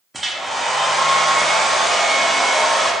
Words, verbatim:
(no speech)